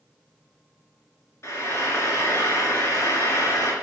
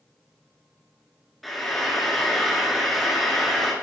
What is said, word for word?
(no speech)